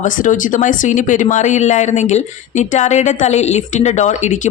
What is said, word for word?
അവസരോചിതമായി ശ്രീനി പെരുമാറിയില്ലായിരുന്നെങ്കിൽ നിറ്റാറയുടെ തലയിൽ ലിഫ്റ്റിന്റെ ഡോർ ഇടിക്കും.